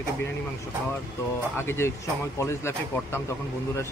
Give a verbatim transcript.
বিরিয়ানি মাংস খাওয়ার। তো আগে যে সময় কলেজ লাইফে পড়তাম তখন বন্ধুরা